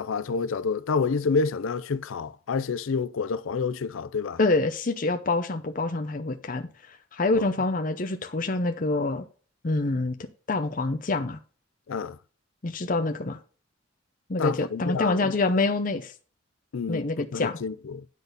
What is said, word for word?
话，从我角度，但我一直没有想到要去烤，而且是用裹着黄油去烤，对吧？对对对，锡纸要包上，不包上它也会干。还有一种哦，方法呢，就是涂上那个嗯蛋黄酱啊，啊，你知道那个吗？那个蛋叫蛋蛋黄酱黄酱，就叫 mayonnaise，那嗯，不太那个酱。清楚。